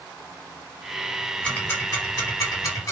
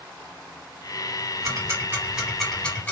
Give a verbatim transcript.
(no speech)